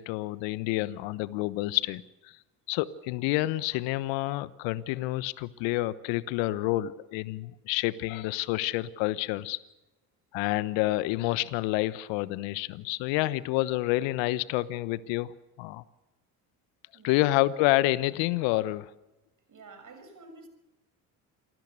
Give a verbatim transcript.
to the Indian on the global stage. So, Indian cinema continues to play a curricular role in shaping the social cultures and uh, emotional life for the nation. So, yeah, it was a really nice talking with you. Uh, do you have to add anything or? Yeah, I just want to